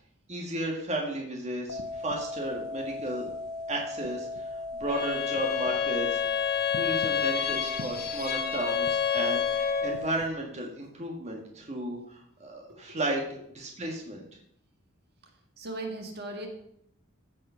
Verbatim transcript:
Easier family visits, faster medical access, broader job markets, tourism benefits for smaller towns, and environmental improvement through uh, flight displacement. So, in historic